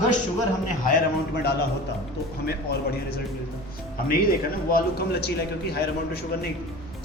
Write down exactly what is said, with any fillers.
अगर शुगर हमने higher amount में डाला होता तो हमें और बढ़िया रिजल्ट मिलता। हमने ये देखा ना वो आलू कम लचीला है क्योंकि हायर अमाउंट में शुगर नहीं